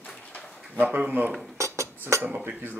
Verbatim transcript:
Na pewno system opieki zdrowotnej